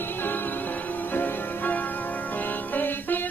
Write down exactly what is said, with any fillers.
(no speech)